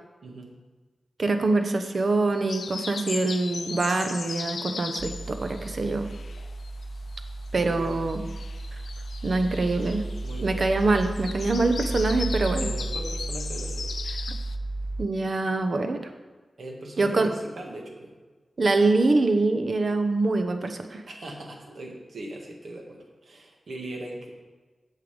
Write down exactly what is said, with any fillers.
Que era conversación y cosas así del barrio, ya contaban su historia, qué sé yo. Pero no, increíble. Muy Me caía mal, me caía mal el personaje, pero bueno. el el personaje de la serie. Ya, bueno. El Yo personaje con principal, de hecho, creo. la Lily era un muy buen personaje. Estoy sí, así estoy de acuerdo. Lily era increíble.